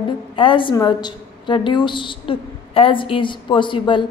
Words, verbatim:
as much reduced as is possible